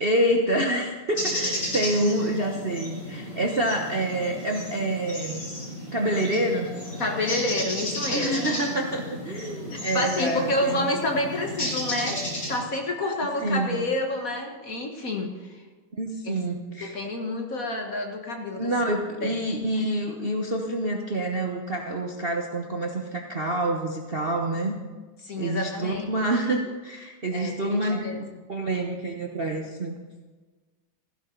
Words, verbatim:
Eita, tem um, eu já sei. Essa é, é, é cabeleireiro? Cabeleireiro, isso mesmo. É, assim, é. Porque os homens também precisam, né? Tá sempre cortando Sim. o cabelo, né? Enfim. Sim. Eles dependem muito da, do cabelo. Não, e, e, e o sofrimento que é, né? O, os caras quando começam a ficar calvos e tal, né? Sim, existe exatamente. Toda uma, existe é, toda uma polêmica aí atrás.